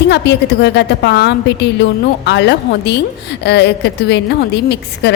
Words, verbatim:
ඉතින් අපි එකතු කරගත්ත පාන් පිටි ලුණු අල හොඳින් එකතු වෙන්න හොඳින් මික්ස් කර